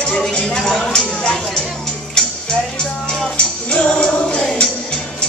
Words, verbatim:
Ready to go.